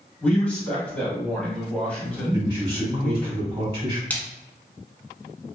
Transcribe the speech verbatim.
We respect that warning of Washington. Didn't you signal me to the politician?